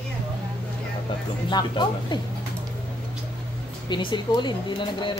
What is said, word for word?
Tatlong hospital na. Pinisil ko ulit, hindi na nagre-re.